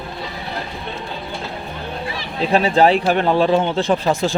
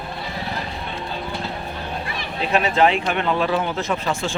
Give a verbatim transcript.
এখানে যাই খাবেন আল্লাহর রহমতে সব স্বাস্থ্য